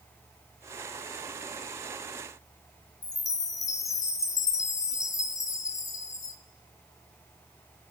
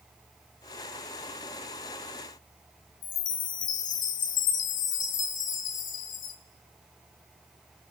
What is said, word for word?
(no speech)